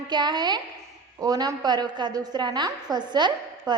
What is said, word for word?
क्या है? ओणम पर्व का दूसरा नाम फसल पर्व।